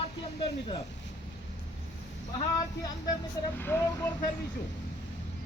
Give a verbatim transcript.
બહારથી અંદરની તરફ બહારથી અંદરની તરફ ગોળ ગોળ ફેરવીશું.